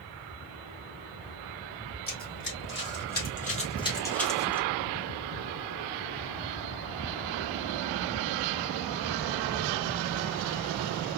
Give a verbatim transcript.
(no speech)